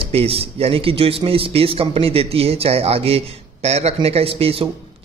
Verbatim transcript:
space, यानी कि जो इसमें स्पेस कंपनी देती है, चाहे आगे पैर रखने का स्पेस हो,